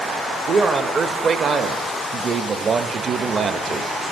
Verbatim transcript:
We are on Earthquake Island. He gave the longitude and latitude.